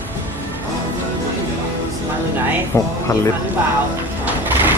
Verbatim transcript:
มาถึงไหน หกพัน ลิตรหรือเปล่า